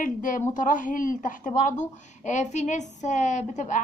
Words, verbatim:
مترهل تحت بعضه. في ناس بتبقى